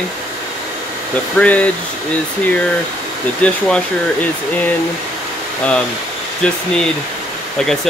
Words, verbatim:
The fridge is here. The dishwasher is in. Um, just need, like I said,